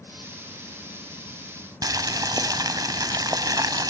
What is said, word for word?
(no speech)